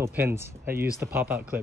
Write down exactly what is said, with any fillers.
pins that use the pop-out clip.